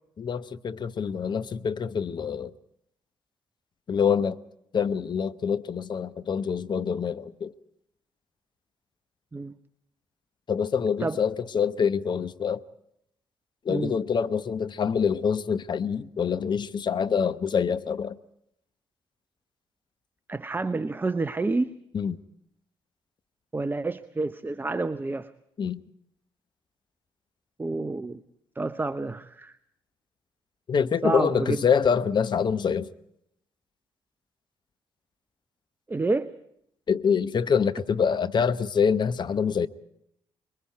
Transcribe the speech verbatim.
نفس الفكرة في ال... نفس الفكرة في ال... اللي هو إنك تعمل اللي هو تنط مثلا على حيطان زي سبايدر مان أو كده. مم. طب مثلا لو جيت طب سألتك سؤال تاني خالص بقى، لو جيت مم. قلت لك مثلا تتحمل الحزن الحقيقي ولا تعيش في سعادة مزيفة بقى؟ اتحمل الحزن الحقيقي مم. ولا اعيش في سعاده مزيفه؟ مم. اوه، سؤال صعب ده. هي الفكرة برضه صعب إنك إزاي جدا. هتعرف إنها سعادة مزيفة؟ ليه؟ الفكرة إنك هتبقى هتعرف إزاي إنها سعادة مزيفة.